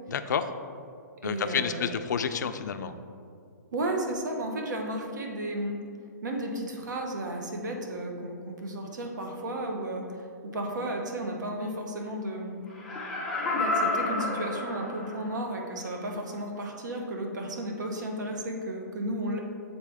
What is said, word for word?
D'accord. Donc tu as fait une Et espèce de projection finalement? Ouais, c'est ça. Bah, en fait, j'ai remarqué des, mmh, même des petites phrases assez bêtes, heu, qu'on qu'on peut sortir parfois ou, heu, ou parfois, heu, tu sais, on n'a pas envie forcément de, mmh, d'accepter qu'une situation est un peu au point mort et que ça va pas forcément repartir, que l'autre personne est pas aussi intéressée que que nous on l'est.